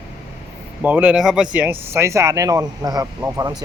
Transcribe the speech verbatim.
บอกเลยนะครับว่าเสียงใสสะอาดแน่นอนนะครับลองฟังน้ำเสียง